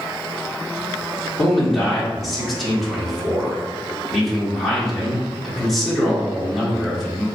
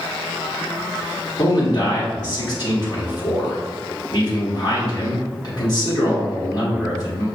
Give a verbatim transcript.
Holman died in sixteen twenty-four, leaving behind him a considerable number of